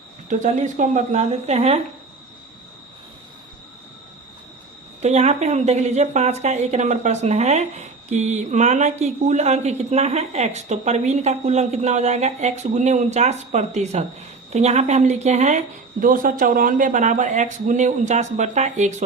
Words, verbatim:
तो चलिए इसको हम बता देते हैं। तो यहाँ पे हम देख लीजिए पाँच का एक नंबर प्रश्न है कि माना कि कुल अंक कितना है x, तो प्रवीण का कुल अंक कितना हो जाएगा x गुने उनचास प्रतिशत। तो यहाँ पे हम लिखे हैं दो सौ चौरानवे बराबर x गुने उनचास बटा एक सौ।